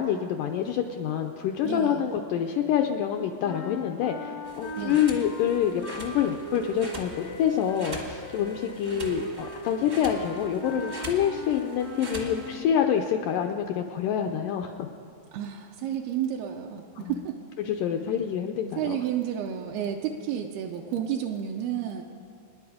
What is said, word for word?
얘기도 많이 해주셨지만 불 조절하는 네. 것도 이제 실패하신 경험이 있다라고 했는데 어, 불을 이제 강불, 불 조절 잘 못해서 좀 음식이 약간 실패한 경우 요거를 좀 살릴 수 있는 팁이 혹시라도 있을까요? 아니면 그냥 버려야 하나요? 아, 살리기 힘들어요. 불 조절을 살리기가 힘들까요? 살리기 힘들어요. 예, 특히 이제 뭐 고기 종류는